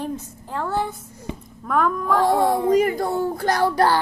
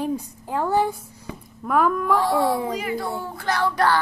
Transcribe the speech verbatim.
name's Ellis. Mama oh, is weirdo cloud guy.